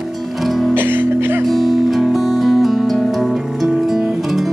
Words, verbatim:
(no speech)